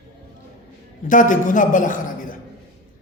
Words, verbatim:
دا د ګناه بله خرابي ده.